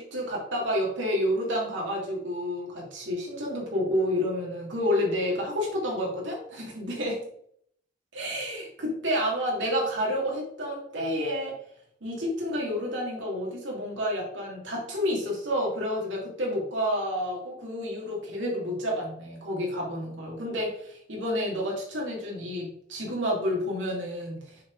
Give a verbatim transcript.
이집트 갔다가 옆에 요르단 가가지고 같이 신전도 보고 이러면은 그게 원래 내가 하고 싶었던 거였거든? 근데 그때 아마 내가 가려고 했던 때에 이집트인가 요르단인가 어디서 뭔가 약간 다툼이 있었어. 그래가지고 내가 그때 못 가고 그 이후로 계획을 못 잡았네. 거기 가보는 걸. 근데 이번에 너가 추천해준 이 지구마블 보면은